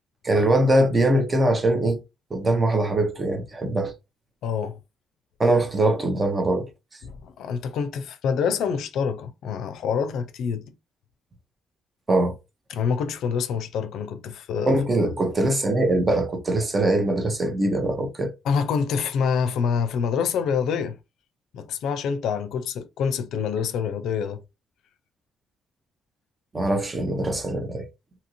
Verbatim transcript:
كان الواد ده بيعمل كده عشان ايه؟ قدام واحدة حبيبته يعني بيحبها. اه. انا رحت ضربت قدامها برضه. انت كنت في مدرسة مشتركة، آه، حواراتها كتير دي. اه. انا ما كنتش في مدرسة مشتركة، انا كنت في, في... ممكن كنت لسه ناقل بقى، كنت لسه ناقل مدرسة جديدة بقى وكده. انا كنت في ما في ما في المدرسة الرياضية. ما تسمعش انت عن كونس- كونسبت المدرسة الرياضية ده؟ معرفش المدرسة اللي